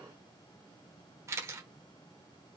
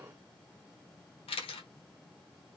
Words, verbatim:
(no speech)